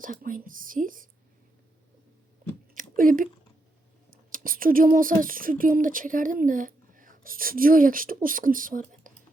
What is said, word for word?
takmayın siz. Böyle bir stüdyom olsa stüdyomda çekerdim de stüdyo yok işte, o sıkıntısı var bende.